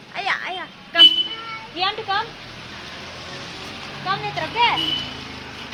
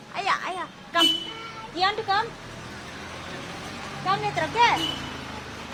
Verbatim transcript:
Ayah, ayah, come. You want to come? Come, Netra, okay?